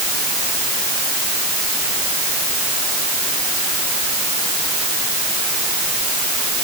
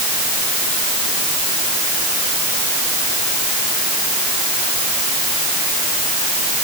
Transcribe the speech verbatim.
(no speech)